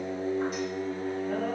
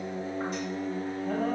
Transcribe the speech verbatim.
Hello.